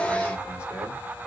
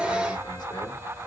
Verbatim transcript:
instead.